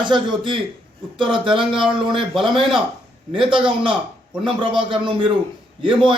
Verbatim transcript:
ఆశాజ్యోతి ఉత్తర తెలంగాణలోనే బలమైన నేతగా ఉన్న పొన్నం ప్రభాకర్ను మీరు ఏమో